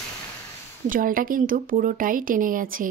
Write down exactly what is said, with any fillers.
জলটা কিন্তু পুরোটাই টেনে গেছে।